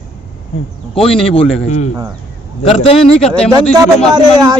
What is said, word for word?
कोई नहीं बोलेगा। करते हैं नहीं करते हैं, मोदी जी को माफी